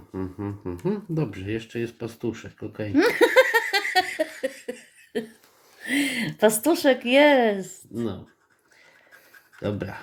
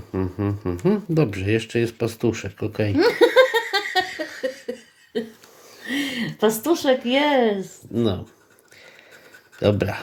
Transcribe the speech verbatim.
Mhm, mhm. Dobrze, jeszcze jest pastuszek, okej. Okay. Pastuszek jest. No. Dobra.